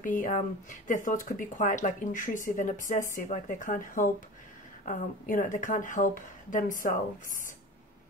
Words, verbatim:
be um, their thoughts could be quite like intrusive and obsessive, like they can't help, um, you know, they can't help themselves.